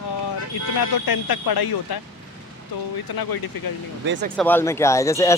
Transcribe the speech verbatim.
और इतना तो टेंथ तक पढ़ाई होता है, तो इतना कोई डिफिकल्ट नहीं होता। बेसिक सवाल में क्या है, जैसे